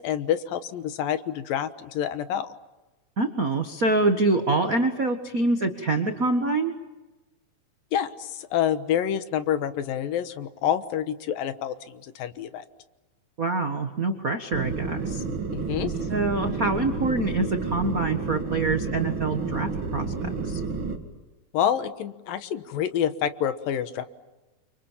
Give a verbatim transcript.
and this helps them decide who to draft into the N F L. Oh, so do all N F L teams attend the combine? Yes, a various number of representatives from all thirty-two N F L teams attend the event. Wow, no pressure, I guess. hmm So, how important is a combine for a player's N F L draft prospects? Well, it can actually greatly affect where players draft.